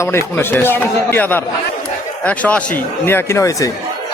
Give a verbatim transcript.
মোটামুটি কোনো শেষ। কি আদার একশো আশি নিয়ে কিনা হয়েছে।